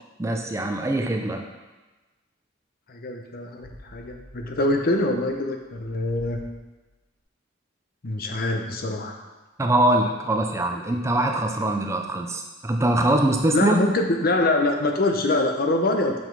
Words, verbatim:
بس يا عم اي خدمة. حاجة بتلاقي عندك في حاجة انت توتني والله كده أكتر. مش عارف بصراحة. طب هقول لك خلاص يا عم، انت واحد خسران دلوقتي، خلص انت خلاص لا مستسلم. ممكن، لا لا لا ما تقولش، لا لا قربها لي أكتر.